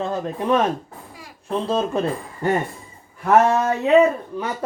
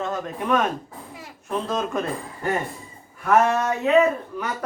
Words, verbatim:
হবে কেমন সুন্দর করে হ্যাঁ হায়ের মাথা